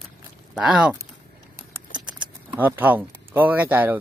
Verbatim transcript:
Đã không? Hợp thòng, có cái chài rồi.